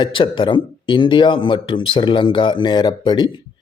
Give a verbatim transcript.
நட்சத்திரம் இந்தியா மற்றும் ஸ்ரீலங்கா நேரப்படி